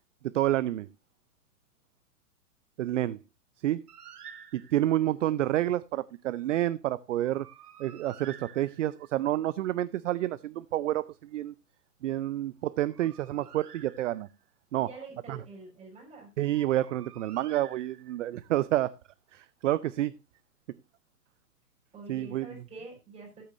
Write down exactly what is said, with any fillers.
de todo el anime. El Nen, ¿sí? Y tiene un montón de reglas para aplicar el Nen, para poder eh, hacer estrategias. O sea, no, no simplemente es alguien haciendo un power-up así bien, bien potente y se hace más fuerte y ya te gana. No. ¿Ya leíste acá, el, el manga? Sí, voy al corriente con el manga. Voy, o sea, claro que sí. Oye, sí, voy, ¿sabes qué? Ya estoy,